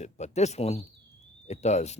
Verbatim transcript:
But this one, it does.